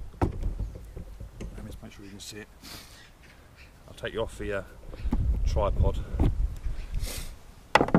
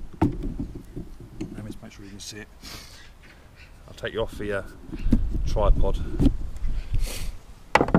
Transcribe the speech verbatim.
Let me just make sure you can see it. I'll take you off the uh, tripod.